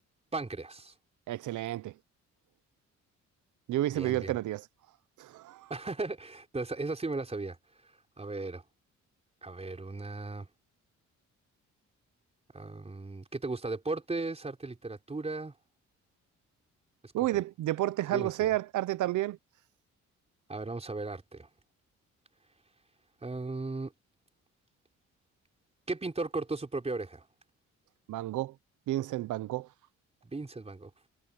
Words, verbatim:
Páncreas. Excelente. Yo hubiese Bien, pedido bien. alternativas. Entonces, esa sí me la sabía. A ver, a ver, una... am, ¿qué te gusta? ¿Deportes, arte, literatura? Uy, Escoge. de- deportes algo sé, Ciencia. ar- arte también. A ver, vamos a ver arte. Am, ¿qué pintor cortó su propia oreja? Van Gogh, Vincent Van Gogh. Vincent Van Gogh.